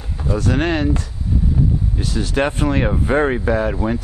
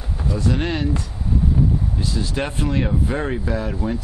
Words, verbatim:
doesn't end. This is definitely a very bad winter.